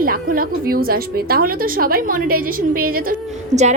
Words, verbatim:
লাখো লাখো ভিউজ আসবে, তাহলে তো সবাই মনিটাইজেশন পেয়ে যেত। যারা